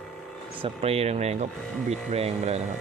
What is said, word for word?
สเปรย์แรงๆก็บิดแรงไปเลยนะครับ